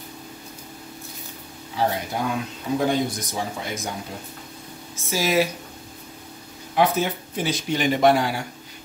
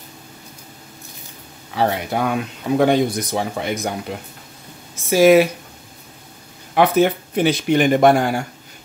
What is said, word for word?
Alright, um, I'm gonna use this one for example. Say, after you finish peeling the banana,